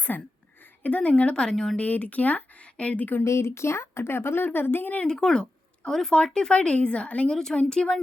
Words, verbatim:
Sun. ഇത് നിങ്ങൾ പറഞ്ഞുകൊണ്ടേയിരിക്കുക, എഴുതിക്കൊണ്ടേയിരിക്കുക. ഒരു പേപ്പറിൽ ഒരു വെറുതെ ഇങ്ങനെ എഴുതിക്കോളൂ. ഒരു ഫോർട്ടി ഫൈവ് ഡേയ്സ് അല്ലെങ്കിൽ ഒരു ട്വൻറ്റി വൺ